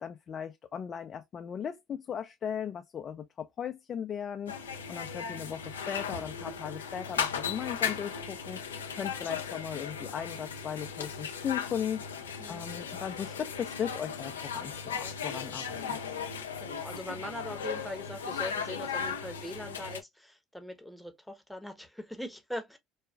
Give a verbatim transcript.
dann vielleicht online erstmal nur Listen zu erstellen, was so eure Top-Häuschen wären. Und dann könnt ihr eine Woche später oder ein paar Tage später nochmal gemeinsam durchgucken. Könnt vielleicht schon mal irgendwie ein oder zwei Locations suchen. Ähm, und dann so Schritt für Schritt euch da voranarbeiten. Also mein Mann hat auf jeden Fall gesagt, wir sollten sehen, dass auf jeden Fall W L A N da ist, damit unsere Tochter natürlich